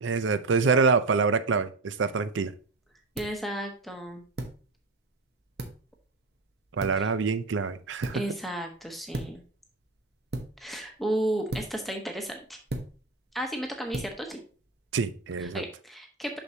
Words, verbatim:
Exacto, esa era la palabra clave, estar tranquila. Exacto, Palabra bien clave. exacto, sí. Uh, esta está interesante. Ah, sí, me toca a mí, ¿cierto? Sí. Sí, Ok. exacto. ¿Qué,